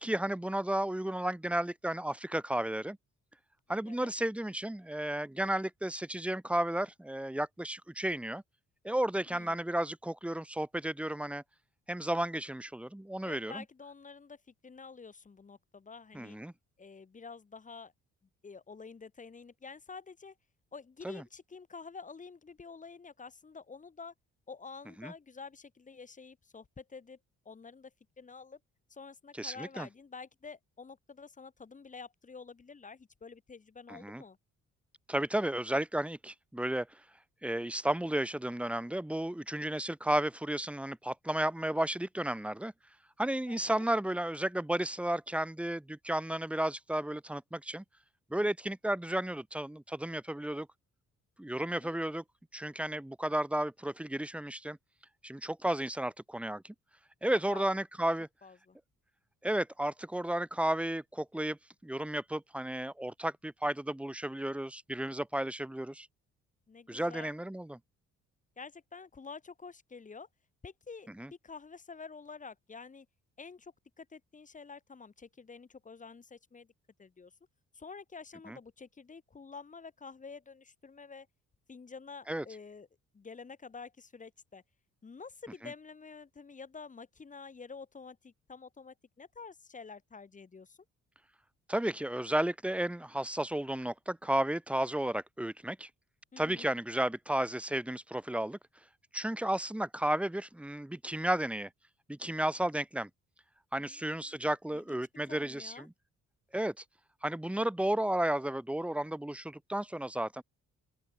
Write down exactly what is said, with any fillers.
ki, hani, buna da uygun olan genellikle, hani, Afrika kahveleri. Hani, bunları sevdiğim için, eee, genellikle seçeceğim kahveler, eee, yaklaşık üçe iniyor. E, oradayken de, Hımm. hani, birazcık kokluyorum, sohbet ediyorum, hani, hem zaman geçirmiş oluyorum, onu Evet, veriyorum. belki de onların da fikrini alıyorsun bu noktada. Hı Hani, hı. eee, biraz daha, eee, olayın detayına inip yani sadece o gireyim, Tabii. çıkayım, kahve alayım gibi bir olayın yok. Aslında onu da o Hı hı. anda güzel bir şekilde yaşayıp, sohbet edip, onların da fikrini alıp sonrasında karar Kesinlikle. verdiğin, belki de o noktada sana tadım bile yaptırıyor olabilirler. Hiç böyle bir tecrüben Hı oldu hı. mu? Tabii, tabii. Özellikle, hani, ilk böyle, eee, İstanbul'da yaşadığım dönemde bu üçüncü nesil kahve furyasının, hani, patlama yapmaya başladığı ilk dönemlerde, hani, Evet. insanlar, böyle, özellikle baristalar kendi dükkânlarını birazcık daha, böyle, tanıtmak için böyle etkinlikler düzenliyordu. Tadı tadım yapabiliyorduk, yorum Hı hı. yapabiliyorduk. Çünkü, hani, bu kadar daha bir profil gelişmemişti. Şimdi çok fazla insan artık konuya hâkim. Evet, orada, hani, Gerçekten kahve çok fazla. Evet, artık orada, hani, kahveyi koklayıp, yorum yapıp, hani, ortak bir paydada buluşabiliyoruz, birbirimizle paylaşabiliyoruz. Ne Güzel güzel. deneyimlerim oldu. Gerçekten kulağa çok hoş geliyor. Peki Hı hı. bir kahve sever olarak yani en çok dikkat ettiğin şeyler tamam çekirdeğini çok özenli seçmeye dikkat ediyorsun. Sonraki Hı hı. aşamada bu çekirdeği kullanma ve kahveye dönüştürme ve fincana, Evet. eee, gelene kadarki süreçte nasıl Hı bir hı. demleme yöntemi ya da makina, yarı otomatik, tam otomatik ne tarz şeyler tercih ediyorsun? Tabii ki özellikle en hassas olduğum nokta kahveyi taze olarak öğütmek. Hı Tabii ki, hı. hani, güzel bir taze, sevdiğimiz profili aldık. Çünkü aslında kahve bir, ımm, bir kimya deneyi, bir kimyasal denklem. Hani, suyun Hımm. sıcaklığı, İlginç bir öğütme tanım derecesi. ya. Evet, hani, bunları doğru ayarda ve doğru oranda buluşturduktan sonra zaten